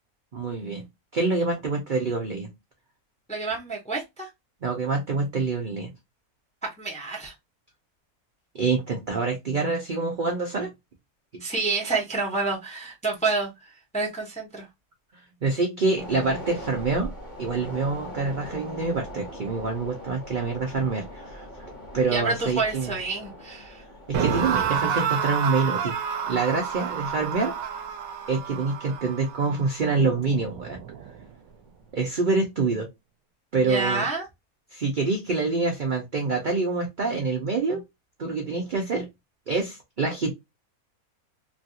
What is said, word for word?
Muy bien. ¿Qué es lo que más te cuesta de League of Legends? Lo que más me cuesta, Lo que más te cuesta de League of Legends. farmear. ¿He intentado practicar así como jugando sola? Sí, esa es que no puedo, no puedo, me desconcentro. Pero sé que la parte del farmeo, igual me voy a buscar raja bien de mi parte, es que igual me cuesta más que la mierda farmear. Ya, Pero pero tú sé juegas el que swing. es que a ti te falta encontrar un main útil. La gracia de farmear es que tenés que entender cómo funcionan los minions, weón. Es súper estúpido. Pero Ya, si queréis que la línea se mantenga tal y como está en el medio, tú lo que tenéis que hacer es la hit.